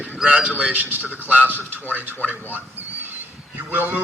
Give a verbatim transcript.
Congratulations to the class of twenty twenty-one. You will move